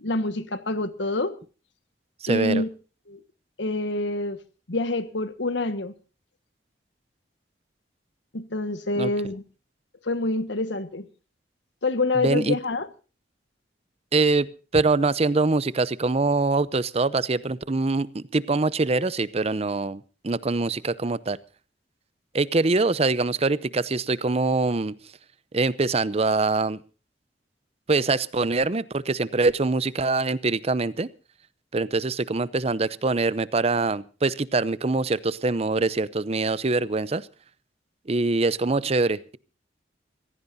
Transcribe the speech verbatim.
la música apagó todo Severo. y eh, viajé por un año. Ok. Entonces fue muy interesante. ¿Tú alguna vez Ven has y, viajado? eh, pero no haciendo música, así como autostop, así de pronto un tipo mochilero, sí, pero no, no con música como tal. He querido, o sea, digamos que ahorita sí estoy como mm, empezando a, pues a exponerme, porque siempre he hecho música empíricamente, pero entonces estoy como empezando a exponerme para, pues quitarme como ciertos temores, ciertos miedos y vergüenzas, y es como chévere.